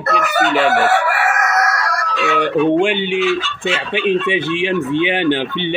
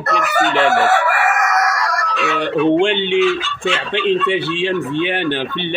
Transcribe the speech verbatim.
ديال السلالات هو اللي تيعطي انتاجيه مزيانه في